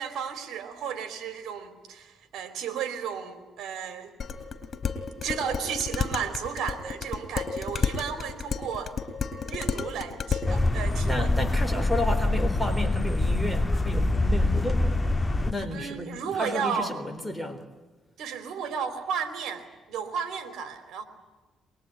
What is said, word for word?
的方式，或者是这种呃体会这种呃知道剧情的满足感的这种感觉，我一般会通过阅读来体呃体但但看小说的话，它没有画面，它没有音乐，没有没有互动。那你是不是？嗯、如果要你是像文字这样的，就是如果要画面有画面感，然后